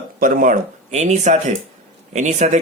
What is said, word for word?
પરમાણુ એની સાથે એની સાથે